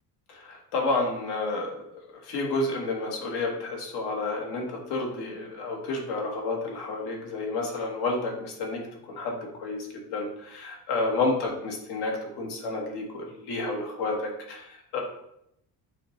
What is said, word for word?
طبعًا آه، في جزء من المسؤولية بتحسّه على إن أنت ترضي أو تشبع رغبات اللي حواليك، زي مثلًا والدك مستنّيك تكون حد كويس جدًا، آآ مامتك مستنياك تكون سَنَد ليك ول ليها ولإخواتك.